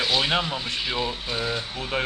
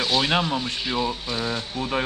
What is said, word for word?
Oynanmamış bir o e, buğday